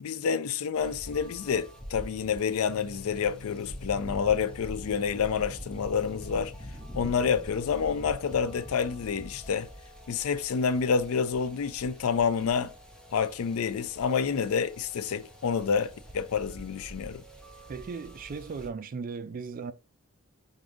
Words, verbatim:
Biz de endüstri mühendisliğinde biz de tabii yine veri analizleri yapıyoruz, planlamalar yapıyoruz, yöneylem araştırmalarımız var. Onları yapıyoruz ama onlar kadar detaylı değil işte. Biz hepsinden biraz biraz olduğu için tamamına hakim değiliz. Ama yine de istesek onu da yaparız gibi düşünüyorum. Peki şey soracağım, şimdi biz